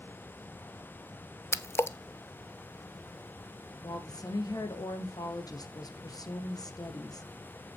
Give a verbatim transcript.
While the sunny-haired ornithologist was pursuing his studies,